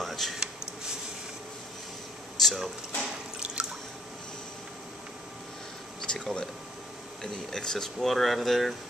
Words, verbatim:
much. So let's take all that any excess water out of there.